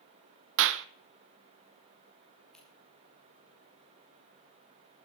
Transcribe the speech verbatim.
(no speech)